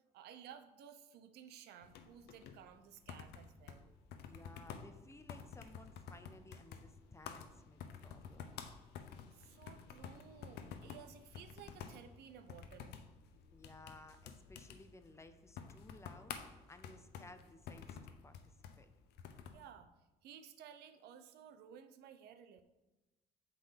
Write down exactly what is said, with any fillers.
I love those soothing shampoos that calm the scalp as well. Yeah, they feel like someone finally understands my problem. So true. Yes, it feels like a therapy in a bottle. Yeah, especially when life is too loud and your scalp decides to participate. Yeah, heat styling also ruins my hair a little.